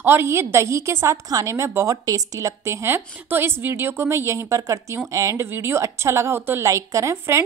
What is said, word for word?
और ये दही के साथ खाने में बहुत टेस्टी लगते हैं। तो इस वीडियो को मैं यहीं पर करती हूँ एंड। वीडियो अच्छा लगा हो तो लाइक करें फ्रेंड्स।